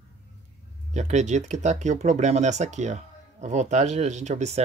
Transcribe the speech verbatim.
E acredito que está aqui o problema nessa aqui, ó. A voltagem a gente observa